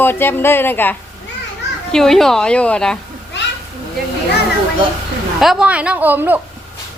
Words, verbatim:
โอ้เจ็บเลยนะกะคิวหย่ออยู่นะเออบ่ให้น้องอมลูก